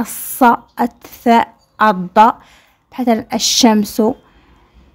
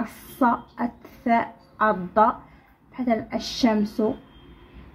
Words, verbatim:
الص الثاء الضاء بحال الشمس